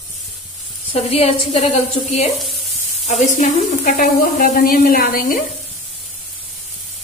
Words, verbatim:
सब्जी अच्छी तरह गल चुकी है। अब इसमें हम कटा हुआ हरा धनिया मिला देंगे।